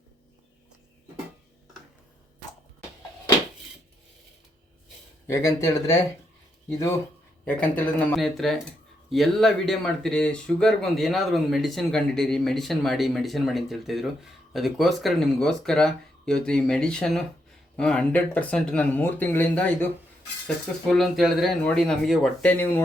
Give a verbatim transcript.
ಹೇಗಂತ ಹೇಳಿದ್ರೆ ಇದು ಯಾಕಂತ ಹೇಳಿದ್ರೆ ನಮ್ಮ ಸ್ನೇಹಿತರೆ ಎಲ್ಲ ವಿಡಿಯೋ ಮಾಡ್ತೀರಿ, ಶುಗರ್ಗೆ ಒಂದು ಏನಾದರೂ ಒಂದು ಮೆಡಿಸಿನ್ ಕಂಡುಹಿಡೀರಿ, ಮೆಡಿಸಿನ್ ಮಾಡಿ ಮೆಡಿಸಿನ್ ಮಾಡಿ ಅಂತ ಹೇಳ್ತಿದ್ರು. ಅದಕ್ಕೋಸ್ಕರ ನಿಮಗೋಸ್ಕರ ಇವತ್ತು ಈ ಮೆಡಿಷನ್ನು ಹಂಡ್ರೆಡ್ ಪರ್ಸೆಂಟ್ ನಾನು ಮೂರು ತಿಂಗಳಿಂದ ಇದು ಸಕ್ಸಸ್ಫುಲ್ ಅಂತ ಹೇಳಿದ್ರೆ ನೋಡಿ. ನಮಗೆ ಹೊಟ್ಟೆ ನೀವು